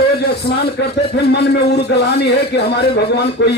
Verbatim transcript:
रोज स्नान करते थे, मन में उर्गलानी है कि हमारे भगवान कोई